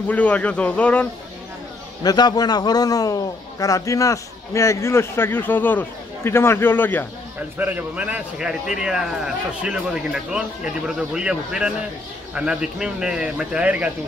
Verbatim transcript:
Βουλίου Αγίων Θεοδόρων, μετά από ένα χρόνο καραντίνας, μια εκδήλωση στους Αγίους Θεοδόρους. Πείτε μας δύο λόγια. Καλησπέρα και από μένα. Συγχαρητήρια στο Σύλλογο των Γυναικών για την πρωτοβουλία που πήρανε. Αναδεικνύουν με τα έργα τους